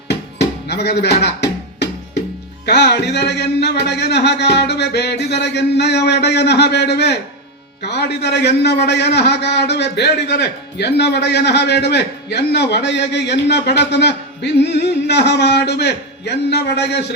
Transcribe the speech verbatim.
ನಮಗದು ಬೇಡ. ಕಾಡಿದರಗೆನ್ನ ಒಡೆಯನಹ ಕಾಡುವೆ, ಬೇಡಿದರಗೆನ್ನ ಒಡೆಯನಹ ಬೇಡುವೆ. ಕಾಡಿದರೆ ಎನ್ನ ಒಡೆಯನಹ ಕಾಡುವೆ, ಬೇಡಿದರೆ ಎನ್ನ ಒಡೆಯನಹ ಬೇಡುವೆ. ಎನ್ನ ಒಡೆಯಗೆ ಎನ್ನ ಬಡತನ ಭಿನ್ನಹ ಮಾಡುವೆ, ಎನ್ನ ಒಡೆಯ